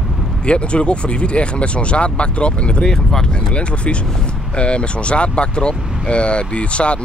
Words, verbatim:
Je hebt natuurlijk ook voor die wieteggen met zo'n zaadbak erop. En het regent wat en de lens wordt vies. Uh, met zo'n zaadbak erop. Uh, die het zaad